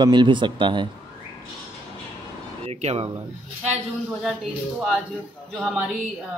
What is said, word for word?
मिल भी सकता है। ये क्या मामला है? छह जून दो हज़ार तेईस को आज जो हमारी